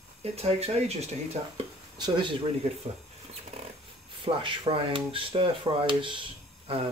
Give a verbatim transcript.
it takes ages to heat up. So this is really good for flash frying, stir fries,